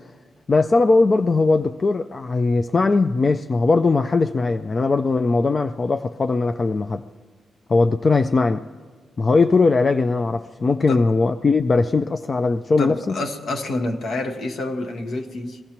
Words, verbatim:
بس انا بقول برضه هو الدكتور هيسمعني ماشي، ما هو برضه ما حلش معايا يعني، انا برضه الموضوع معايا مش موضوع فضفاضه ان انا اتكلم مع حد. هو الدكتور هيسمعني، ما هو ايه طرق العلاج ان انا ما اعرفش، ممكن طب هو في براشيم بتاثر على الشغل طب النفسي. أص... اصلا انت عارف ايه سبب الانكزايتي؟